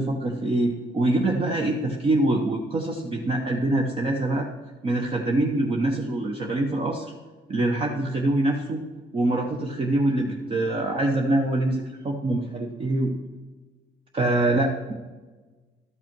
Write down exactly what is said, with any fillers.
بيفكر في ايه، ويجيب لك بقى ايه التفكير و- والقصص بيتنقل بينها بسلاسه بقى، من الخدامين والناس اللي شغالين في القصر لحد الخديوي نفسه، ومراتات الخديوي اللي بت عايزه ابنها هو اللي يمسك الحكم ومش عارف ايه. فلا